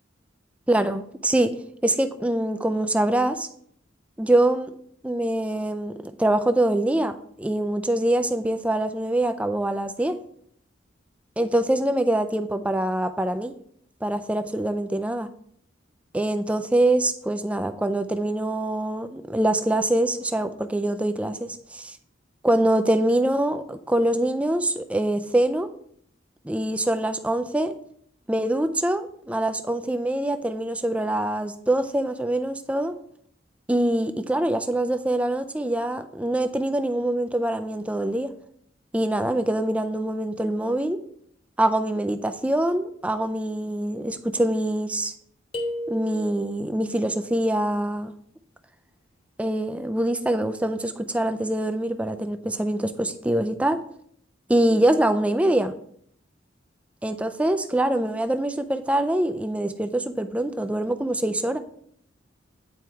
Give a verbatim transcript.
Claro, sí, es que mm, como sabrás, yo me mm, trabajo todo el día y muchos días empiezo a las nueve y acabo a las diez. Entonces no me queda tiempo para, para mí, para hacer absolutamente nada. Entonces, pues nada, cuando termino las clases, o sea, porque yo doy clases, cuando termino con los niños, eh, ceno y son las once, me ducho, a las once y media termino sobre las doce más o menos todo. Y, y claro, ya son las doce de la noche y ya no he tenido ningún momento para mí en todo el día. Y nada, me quedo mirando un momento el móvil, hago mi meditación, hago mi, escucho mis, mi, mi filosofía eh, budista que me gusta mucho escuchar antes de dormir para tener pensamientos positivos y tal. Y ya es la una y media. Entonces, claro, me voy a dormir súper tarde y, y me despierto súper pronto. Duermo como seis horas.